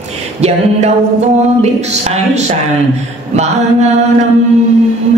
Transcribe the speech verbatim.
Dân đâu có biết sẵn sàng ba năm